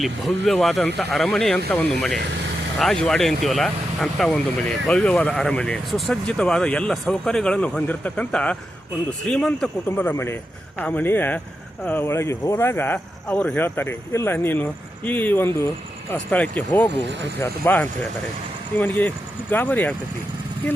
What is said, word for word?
ಇಲ್ಲಿ ಭವ್ಯವಾದಂಥ ಅರಮನೆ ಅಂತ ಒಂದು ಮನೆ, ರಾಜವಾಡೆ ಅಂತೀವಲ್ಲ ಅಂಥ ಒಂದು ಮನೆ, ಭವ್ಯವಾದ ಅರಮನೆ, ಸುಸಜ್ಜಿತವಾದ ಎಲ್ಲ ಸೌಕರ್ಯಗಳನ್ನು ಹೊಂದಿರತಕ್ಕಂಥ ಒಂದು ಶ್ರೀಮಂತ ಕುಟುಂಬದ ಮನೆ. ಆ ಮನೆಯ ಒಳಗೆ ಹೋದಾಗ ಅವರು ಹೇಳ್ತಾರೆ, ಇಲ್ಲ ನೀನು ಈ ಒಂದು ಸ್ಥಳಕ್ಕೆ ಹೋಗು ಅಂತ ಹೇಳ್ತಾರೆ, ಬಾ ಅಂತ ಹೇಳ್ತಾರೆ. ಇವನಿಗೆ ಗಾಬರಿ ಆಗ್ತೈತಿ.